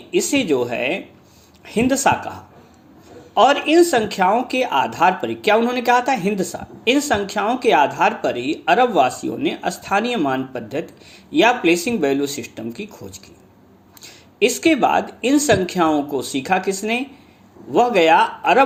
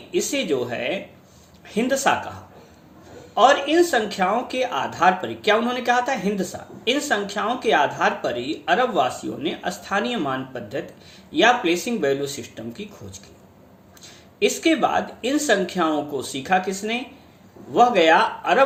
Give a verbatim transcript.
इसे जो है हिंदसा कहा। और इन संख्याओं के आधार पर, क्या उन्होंने कहा था? हिंदसा। इन संख्याओं के आधार पर ही अरब वासियों ने स्थानीय मान पद्धति या प्लेसिंग वैल्यू सिस्टम की खोज की। इसके बाद इन संख्याओं को सीखा किसने? वह गया अरब